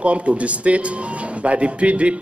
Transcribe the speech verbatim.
come to the state by the P D P.